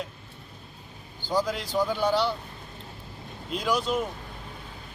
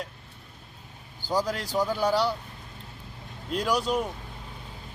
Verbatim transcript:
సోదరి సోదరులారా, ఈరోజు